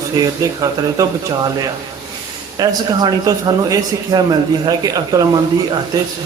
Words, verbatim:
ਸ਼ੇਰ ਦੇ ਖਤਰੇ ਤੋਂ ਬਚਾ ਲਿਆ। ਇਸ ਕਹਾਣੀ ਤੋਂ ਸਾਨੂੰ ਇਹ ਸਿੱਖਿਆ ਮਿਲਦੀ ਹੈ ਕਿ ਅਕਲਮੰਦੀ ਅਤੇ